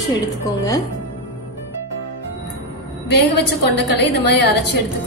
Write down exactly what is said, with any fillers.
எடுத்துக்கோங்க. வேக வச்ச கொண்டைக்கடலை இந்த மாதிரி அரைச்சு எடுத்துக்கோங்க.